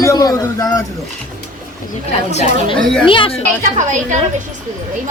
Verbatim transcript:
জায়গা ছিল নিয়ে আসো এইটা খাবা, এইটা আরো বেশি